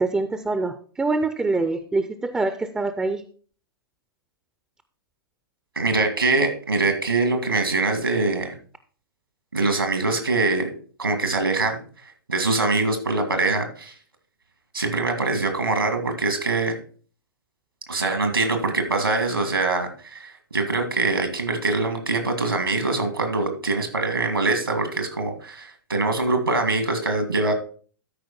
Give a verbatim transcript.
Se siente solo. Qué bueno que le, le hiciste saber que estabas ahí. Mira que, mira que lo que mencionas de, de los amigos que como que se alejan de sus amigos por la pareja, siempre me pareció como raro porque es que, o sea, no entiendo por qué pasa eso, o sea, yo creo que hay que invertirle un tiempo a tus amigos, aun cuando tienes pareja, me molesta porque es como, tenemos un grupo de amigos que lleva